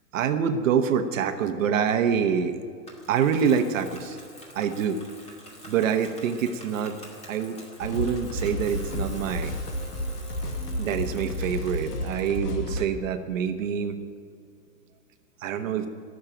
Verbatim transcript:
I would go for tacos, but I I really like tacos. I do, but I think it's not. I I wouldn't say that it's not my that is my favorite. I would say that maybe I don't know if